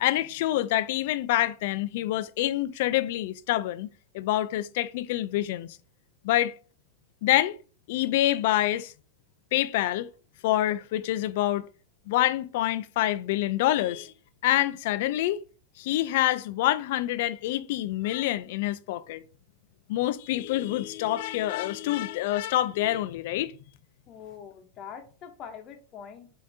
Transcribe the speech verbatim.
And it shows that even back then he was incredibly stubborn about his technical visions. But then eBay buys PayPal for which is about one point five billion dollars, and suddenly he has one hundred eighty million in his pocket. Most people would stop here, uh, stoop, uh, stop there only, right? Oh, that's the pivot point.